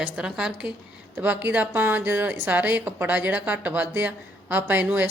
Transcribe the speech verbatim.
ਇਸ ਤਰ੍ਹਾਂ ਕਰਕੇ। ਤੇ ਬਾਕੀ ਦਾ ਆਪਾਂ ਜਦੋਂ ਸਾਰੇ ਕੱਪੜਾ ਜਿਹੜਾ ਘੱਟ ਵੱਧ ਆ ਆਪਾਂ ਇਹਨੂੰ ਇਸ